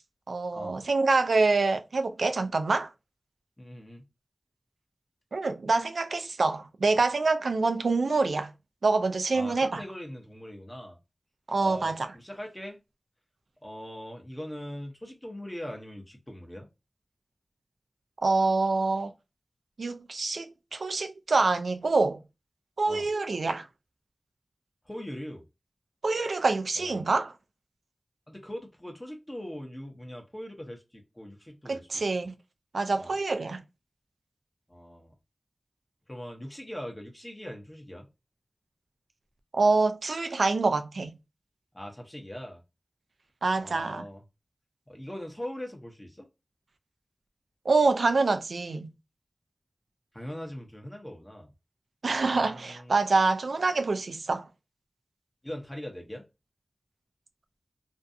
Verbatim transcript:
어, 어, 생각을 해볼게. 잠깐만. 음, 음. 응, 나 생각했어. 내가 생각한 건 동물이야. 너가 먼저 아, 질문해봐. 카테고리 있는 동물이구나. 어, 어, 그럼 맞아. 시작할게. 어, 이거는 초식 동물이야? 아니면 육식 동물이야? 어, 육식, 초식도 아니고, 어, 포유류야. 포유류. 포유류가 어, 육식인가? 근데 그것도 그 초식도 유, 뭐냐, 포유류가 될 수도 있고, 육식도 될 수도 있지. 그치. 맞아, 어, 포유류야. 어, 그러면 육식이야? 그러니까 육식이 아닌 초식이야? 어, 둘 다인 것 같아. 아, 잡식이야? 맞아. 어, 어, 이거는 서울에서 볼 수 있어? 어, 당연하지. 당연하지만 좀 흔한 거구나. 음, 맞아. 좀 흔하게 볼 수 있어. 이건 다리가 네 개야?